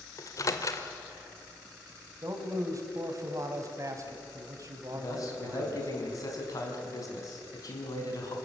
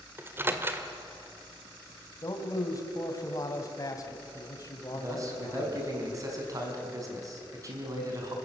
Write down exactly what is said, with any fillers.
Don't lose four Falatos basket for which you lost Thus, without giving excessive time to business, accumulated a hope